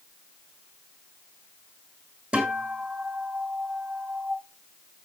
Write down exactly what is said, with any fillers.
(no speech)